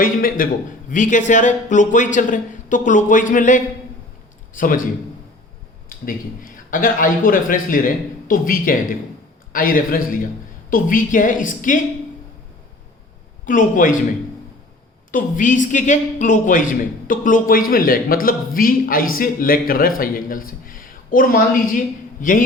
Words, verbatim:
में देखो v कैसे आ रहा है, क्लॉकवाइज चल रहे हैं, तो क्लॉकवाइज में ले समझिए। देखिए अगर i को रेफरेंस ले रहे हैं तो v क्या है, देखो i रेफरेंस लिया तो v क्या है इसके क्लॉकवाइज में, तो v इसके क्या है क्लॉकवाइज में, तो क्लॉकवाइज में लैग मतलब v i से लैग कर रहा है फाइव एंगल से। और मान लीजिए यही